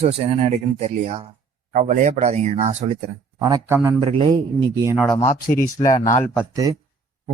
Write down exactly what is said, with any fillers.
Source என்னென்ன எடுக்குன்னு தெரியலையா? கவலையே படாதீங்க, நான் சொல்லித்தரேன். வணக்கம் நண்பர்களே, இன்னைக்கு என்னோட மாப் சீரீஸ்ல நாள் பத்து